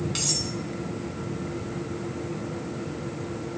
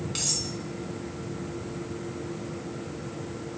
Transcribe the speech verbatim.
(no speech)